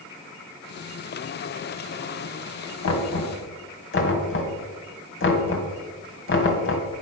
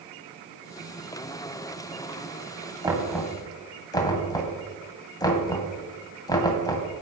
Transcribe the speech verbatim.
(no speech)